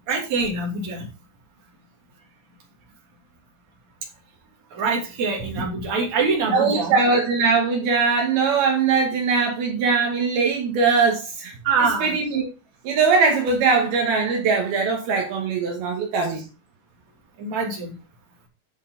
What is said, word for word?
right here in Abuja. Right here in Abuja. Are you, are you in I wish Abuja? I was in Abuja. No, I'm not in Abuja. I'm in Lagos. It's Ah, paining me. You know, when I supposed to be Abuja now, I know the Abuja. I don't fly come Lagos now. Look at me. imagine.